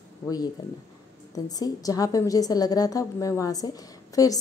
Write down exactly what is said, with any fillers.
वो ये करना। देन सी जहाँ पे मुझे ऐसा लग रहा था मैं वहाँ से फिर